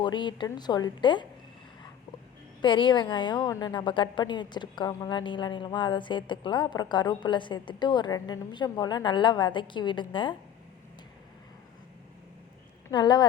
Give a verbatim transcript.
பொரியட்டுன்னு சொல்லிட்டு பெரிய வெங்காயம் ஒன்று நம்ம கட் பண்ணி வச்சுருக்கோம்ல நீள நீளமாக அதை சேர்த்துக்கலாம். அப்புறம் கருவேப்பிலை சேர்த்துட்டு ஒரு ரெண்டு நிமிஷம் போல் நல்லா வதக்கி விடுங்க. நல்லா